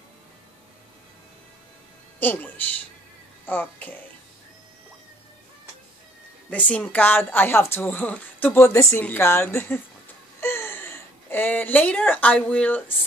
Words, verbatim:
English. Okay. The SIM card, I have to, to put the SIM card. uh, later I will